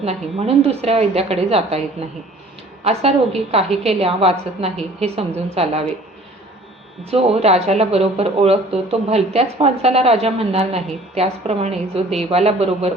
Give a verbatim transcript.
नाही म्हणून दुसऱ्या वैद्याकडे जाता येत नाही. असा रोगी काही केल्या वाचत नाही हे समजून चालावे. जो राजाला बरोबर ओळखतो तो भलत्याच माणसाला राजा म्हणणार नाही, त्याचप्रमाणे जो देवाला बरोबर